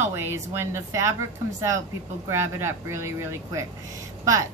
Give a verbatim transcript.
Always, when the fabric comes out, people grab it up really, really quick. But